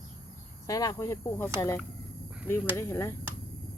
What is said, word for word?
ใส่ละเขาใช้ปรุงเขาใส่เลยลืมเลยได้เห็นเลย